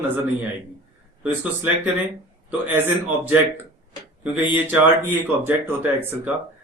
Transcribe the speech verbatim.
नजर नहीं आएगी। तो इसको सिलेक्ट करें तो एज एन ऑब्जेक्ट, क्योंकि ये चार्ट भी एक ऑब्जेक्ट होता है एक्सेल का,